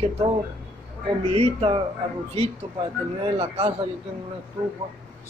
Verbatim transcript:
que todo, comidita, arrocito para tener en la casa. Yo tengo una estufa.